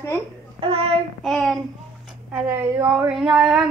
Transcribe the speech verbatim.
Hello. And as you already know, I'm